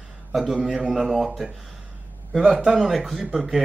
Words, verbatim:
a dormire una notte. In realtà non è così, perché